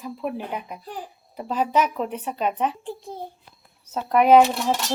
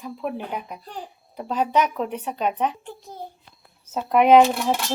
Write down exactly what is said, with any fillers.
थांब फोडणी टाकाय तर भात दाखवते सकाळचा. सकाळी आज भात